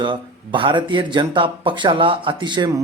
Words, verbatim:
भारतीय जनता पक्षाला अतिशय